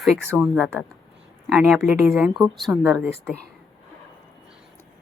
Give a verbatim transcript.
Fix होऊन जातात आणि आपली डिझाईन खूप सुंदर दिसते.